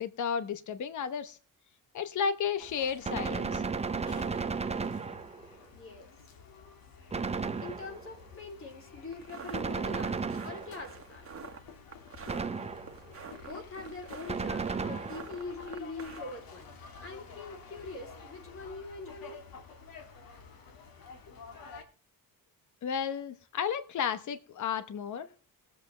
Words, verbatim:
without disturbing others. It's like a shared silence. Yes. In terms of paintings, do you prefer modern art or a classic art? Both have their own charm, but people usually lean toward one. I'm cu- curious which one you enjoy. Well, I like classic art more.